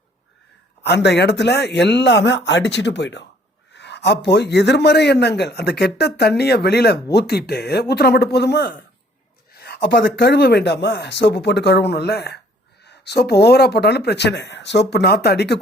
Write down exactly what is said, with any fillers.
அந்த இடத்துல எல்லாமே அடிச்சுட்டு போயிடும். அப்போது எதிர்மறை எண்ணங்கள் அந்த கெட்ட தண்ணியை வெளியில் ஊற்றிட்டு ஊற்றினா மட்டும் போதுமா? அப்போ அதை கழுவ வேண்டாமா? சோப்பு போட்டு கழுவணும்ல. சோப்பு ஓவராக போட்டாலும் பிரச்சனை. சோப்பு நாற்று அடிக்க